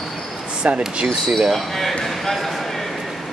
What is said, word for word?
It sounded juicy there.